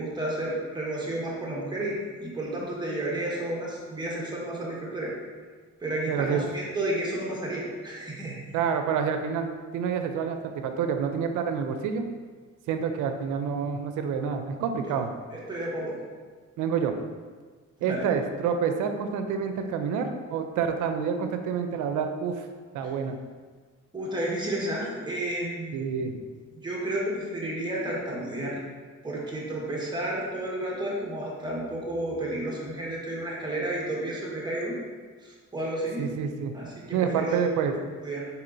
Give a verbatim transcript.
Me gusta hacer relación más con la mujer y, y por lo tanto te llevaría eso a una vida sexual más satisfactoria. Pero aquí Pero estamos sí, asumiendo de que eso no pasaría. claro, pero si al final tiene una vida sexual satisfactoria, pero no tiene plata en el bolsillo, siento que al final no, no sirve de nada. Es complicado. Estoy de acuerdo. Vengo yo. Esta Dale. es tropezar constantemente al caminar o tartamudear constantemente al hablar. Uf, está buena. Uh, está difícil esa. Eh, Sí, yo creo que preferiría tartamudear, porque tropezar todo el rato es como hasta un poco peligroso. Imagínate, estoy en una escalera y tropiezo y me caigo o algo sí, así. sí, sí. Así que No, y aparte, prefiero pues, tartamudear.